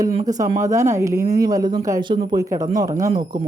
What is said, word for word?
നിനക്ക് സമാധാനമായില്ലേ? ഇനി നീ വല്ലതും കഴിച്ചൊന്ന് പോയി കിടന്നുറങ്ങാൻ നോക്കുമോ?